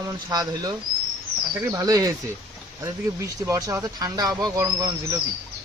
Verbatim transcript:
কেমন স্বাদ হইলো, আশা করি ভালোই হয়েছে। তাদের থেকে বৃষ্টি বর্ষা হতে ঠান্ডা আবহাওয়া, গরম গরম জিলিপি।